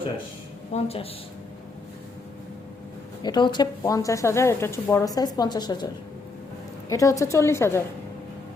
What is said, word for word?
পঞ্চাশ, এটা হচ্ছে পঞ্চাশ হাজার, এটা হচ্ছে বড় সাইজ পঞ্চাশ হাজার, এটা হচ্ছে চল্লিশ হাজার,